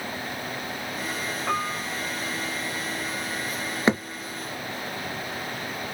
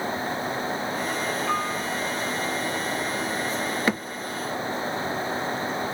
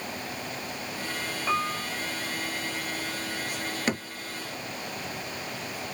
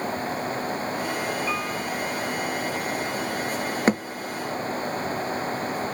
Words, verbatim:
(no speech)